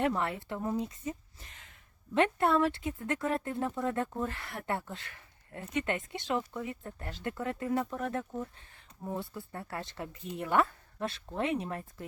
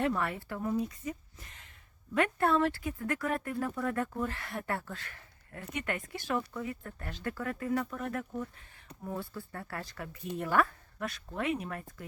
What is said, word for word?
немає в тому міксі. Бентамочки – це декоративна порода кур, а також китайські шовкові – це теж декоративна порода кур. Мускусна качка біла, важкої німецької